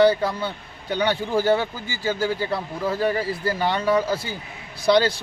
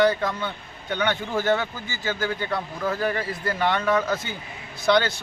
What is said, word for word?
ਇਹ ਕੰਮ ਚੱਲਣਾ ਸ਼ੁਰੂ ਹੋ ਜਾਵੇ, ਕੁਝ ਹੀ ਚਿਰ ਦੇ ਵਿੱਚ ਇਹ ਕੰਮ ਪੂਰਾ ਹੋ ਜਾਏਗਾ। ਇਸ ਦੇ ਨਾਲ ਨਾਲ ਅਸੀਂ ਸਾਰੇ